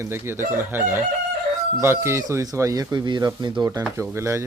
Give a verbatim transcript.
ਕਹਿੰਦੇ ਕਿ ਇਹਦੇ ਕੋਲ ਹੈਗਾ। ਬਾਕੀ ਸੂਈ ਸਵਾਈ ਹੈ, ਕੋਈ ਵੀਰ ਆਪਣੀ ਦੋ ਟਾਈਮ ਚੋ ਕੇ ਲੈ ਜਾਏ।